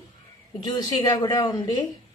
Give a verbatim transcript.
జ్యూసీగా కూడా ఉంది.